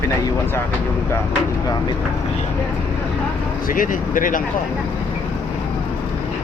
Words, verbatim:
Pinaiwan sa akin yung gamit, yung gamit. Sige, dire lang ko.